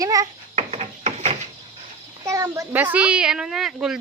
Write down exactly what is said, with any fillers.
Yan na. Basi, ano na, gold.